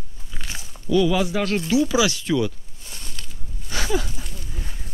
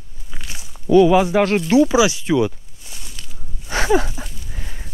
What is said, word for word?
О, у вас даже дуб растет.